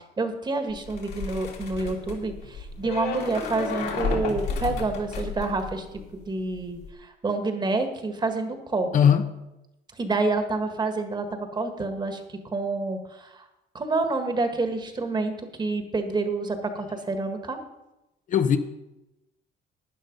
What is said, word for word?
Eu tinha visto um vídeo no, no YouTube de uma mulher fazendo, pegando essas garrafas tipo de long neck e fazendo copo. Uhum. E daí ela tava fazendo, ela tava cortando, acho que com... Como é o nome daquele instrumento que pedreiro usa para cortar cerâmica? Eu vi.